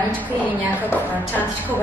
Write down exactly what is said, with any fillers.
Ручка или някаква чантичка.